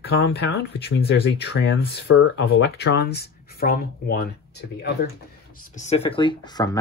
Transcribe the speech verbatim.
compound, which means there's a transfer of electrons from one to the other, specifically from